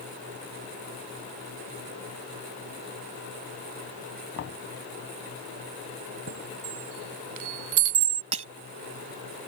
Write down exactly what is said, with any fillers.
(no speech)